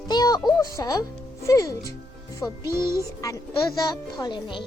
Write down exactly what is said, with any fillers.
They are also food for bees and other pollinators.